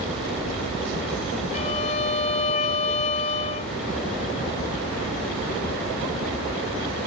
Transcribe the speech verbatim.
(no speech)